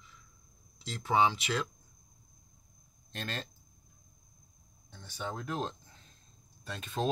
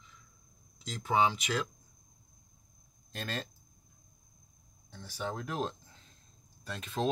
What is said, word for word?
EEPROM chip in it. And that's how we do it. Thank you for watching.